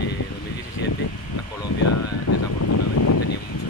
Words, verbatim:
dos mil diecisiete la Colombia desafortunadamente tenía muchos